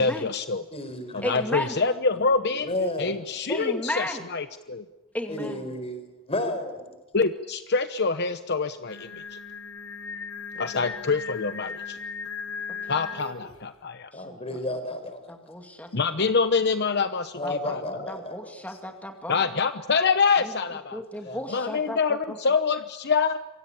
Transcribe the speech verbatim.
Preserve your soul. And Amen. I preserve your whole being in Jesus' mighty name. Amen. Please stretch your hands towards my image as I pray for your marriage. Mabino nene mala masuki ba. Ayam telebe salaba. Mamina so